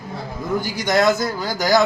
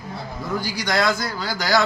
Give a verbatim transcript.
गुरु जी की दया से मैं दया